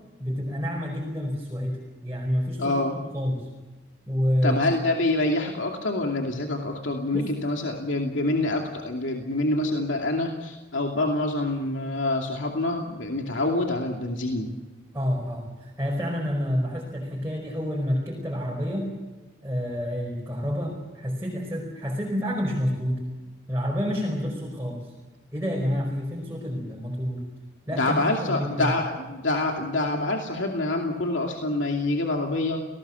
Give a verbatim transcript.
بتبقى ناعمه جدا في سوائتها، يعني مفيش صوص اه. خالص. و طب هل ده بيريحك اكتر ولا بيزعجك اكتر، بما انك بص، انت مثلا ب- بما اني اكتر بما اني مثلا بقى انا او بقى معظم آه، صحابنا متعود على البنزين. اه اه آه، فعلا انا لاحظت الحكايه دي اول ما ركبت العربيه آه الكهرباء، حسيت احساس، حسيت ان في حاجه مش مظبوطه. العربيه ماشيه من غير صوت خالص. ايه ده يا جماعه، في فين صوت الموتور؟ لا ده كان عبعال صوته ص- غريب ده جدا. ع- ده ع- ده عبعال صاحبنا يا عم، كل اصلا ما يجيب عربية